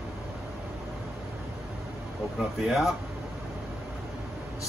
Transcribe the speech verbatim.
Open up the app.